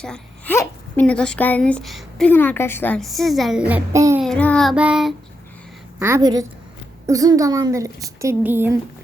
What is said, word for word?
Hepiniz hoş geldiniz. Bugün arkadaşlar sizlerle beraber ne yapıyoruz? Uzun zamandır istediğim